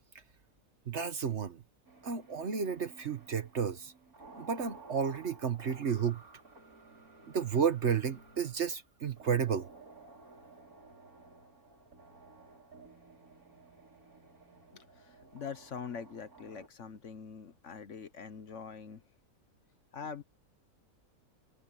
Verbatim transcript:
That's the one. I've only read a few chapters, but I'm already completely hooked. The word building is just incredible. That sound exactly like something I'd enjoying. I've